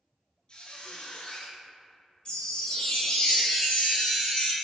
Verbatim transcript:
(no speech)